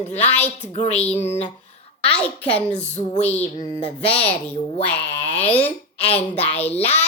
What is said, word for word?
light green. I can swim very well and I like